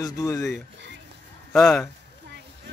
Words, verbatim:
As duas aí, ó. Ah.